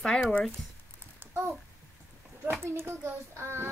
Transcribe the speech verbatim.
Fireworks. Oh, Broken Nickel goes, uh...